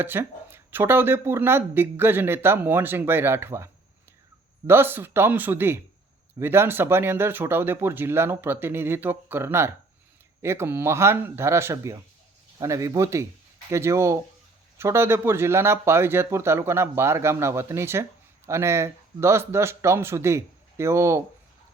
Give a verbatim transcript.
છે છોટાઉદેપુરના દિગ્ગજ નેતા મોહનસિંહભાઈ રાઠવા દસ ટર્મ સુધી વિધાનસભાની અંદર છોટાઉદેપુર જિલ્લાનું પ્રતિનિધિત્વ કરનાર એક મહાન ધારાસભ્ય અને વિભૂતિ કે જેઓ છોટાઉદેપુર જિલ્લાના પાવીજેતપુર તાલુકાના બાર ગામના વતની છે અને દસ દસ ટર્મ સુધી તેઓ